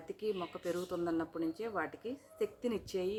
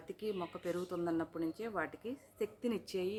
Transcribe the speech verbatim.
మొక్క పెరుగుతుందన్నప్పటి నుంచే వాటికి శక్తినిచ్చేయి